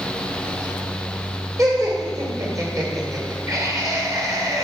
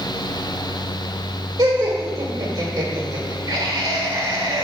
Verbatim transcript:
(no speech)